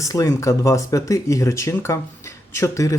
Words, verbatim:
Слинка два з п'яти і гречинка чотири